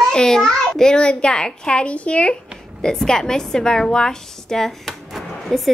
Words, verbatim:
And then we've got our caddy here that's got most of our wash stuff. This is